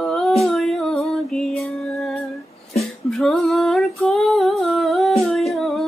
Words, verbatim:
গিয়া ভ্রমর কো